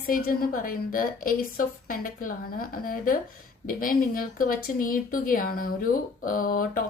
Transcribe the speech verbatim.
Message എന്ന് പറയുന്നത് ace of pentacle ആണ്. അതായത് ഡിവൈൻ നിങ്ങൾക്ക് വച്ച് നീട്ടുകയാണ്. ഒരു ടോപ്പ്